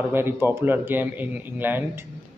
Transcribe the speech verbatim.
very popular game in England.